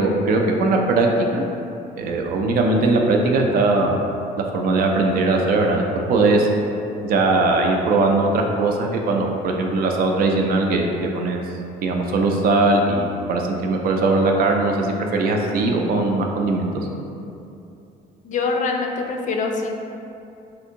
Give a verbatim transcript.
Creo que con la práctica, eh, únicamente en la práctica está la forma de aprender a hacer, ¿verdad? Después podés ya ir probando otras cosas que cuando, por ejemplo, el asado tradicional que le pones, digamos, solo sal y para sentir mejor el sabor de la carne, no sé si preferías así o con más condimentos. Yo realmente prefiero así.